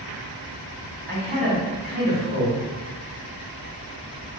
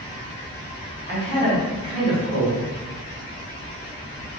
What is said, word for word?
I had a kind of hope